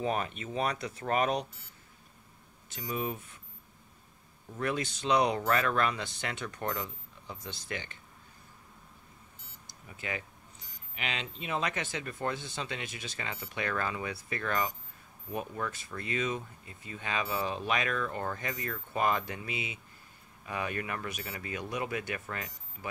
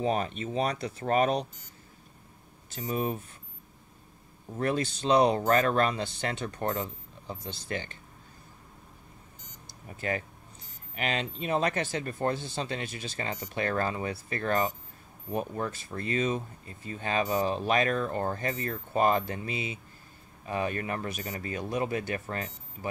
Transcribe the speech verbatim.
want. You want the throttle to move really slow right around the center port of, of the stick. Okay, and you know, like I said before, this is something that you're just gonna have to play around with, figure out what works for you. If you have a lighter or heavier quad than me, uh, your numbers are going to be a little bit different. But